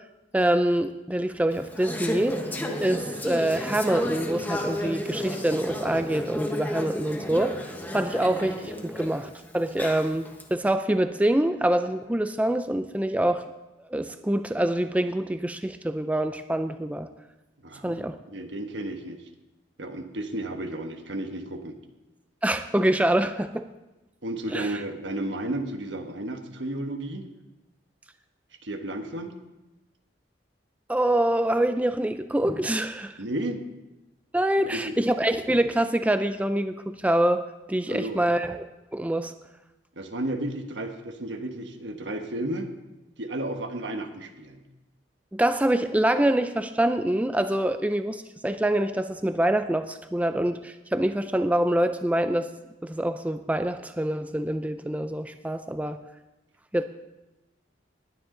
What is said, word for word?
Ähm, der lief, glaube ich, auf Disney, ist, äh, Hamilton, wo es halt um die Geschichte in den U S A geht und über Hamilton und so. Fand ich auch richtig gut gemacht. Fand ich, ähm, ist auch viel mit Singen, aber es sind coole Songs und finde ich auch, ist gut, also die bringen gut die Geschichte rüber und spannend rüber. Das fand ich auch. Nee, den kenne ich nicht. Ja, und Disney habe ich auch nicht, kann ich nicht gucken. Okay, schade. Und so deine, deine Meinung zu dieser Weihnachtstrilogie? Stirb langsam? Oh, habe ich noch nie geguckt. Nee? Nein, ich habe echt viele Klassiker, die ich noch nie geguckt habe, die ich echt Also, mal gucken muss. das waren ja wirklich drei, das sind ja wirklich äh, drei Filme, die alle auf, an Weihnachten spielen. Das habe ich lange nicht verstanden. Also irgendwie wusste ich das echt lange nicht, dass das mit Weihnachten auch zu tun hat. Und ich habe nie verstanden, warum Leute meinten, dass das auch so Weihnachtsfilme sind in dem Sinne, so Spaß. Aber jetzt